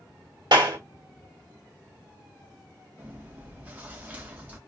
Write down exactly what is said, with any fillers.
(no speech)